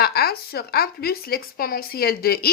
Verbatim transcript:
un sur un plus l'exponentielle de